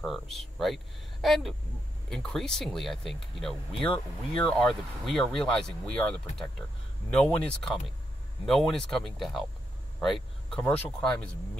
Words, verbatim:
occurs, right? And increasingly, I think, you know, we're we are the we are realizing we are the protector. No one is coming. No one is coming to help, right? Commercial crime is